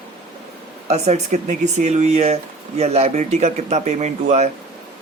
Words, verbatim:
assets कितने की cell हुई है या लायबिलिटी का कितना पेमेंट हुआ है,